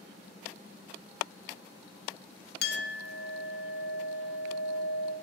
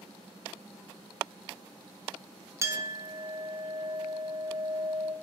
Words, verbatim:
(no speech)